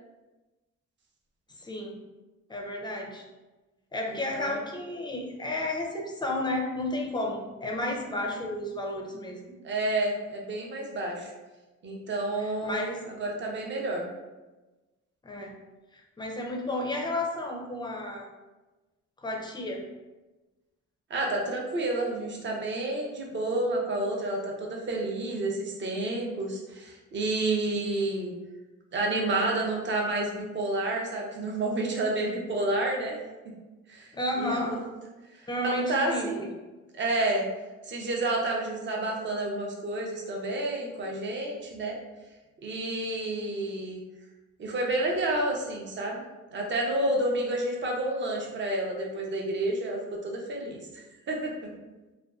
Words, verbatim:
Sim, é verdade. É porque acaba Então, que é recepção, né? Não tem como. É mais baixo os valores mesmo. é, é bem mais baixo. Então, Mas, agora tá bem melhor. é, mas é muito bom. E a relação com a, com a tia? Ah, tá tranquila. A gente tá bem de boa uma com a outra. Ela tá toda feliz esses tempos. E animada, não tá mais bipolar, sabe? Que normalmente ela é bem bipolar, né? E ela, Aham, ela não normalmente tá fica. assim. É, esses dias ela tava desabafando algumas coisas também com a gente, né? E, e foi bem legal, assim, sabe? Até no domingo a gente pagou um lanche pra ela depois da igreja, ela ficou toda feliz.